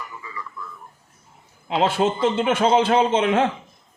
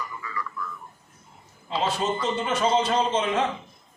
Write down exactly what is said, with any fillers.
আমার সত্তর দুটো সকাল সকাল করেন, হ্যাঁ।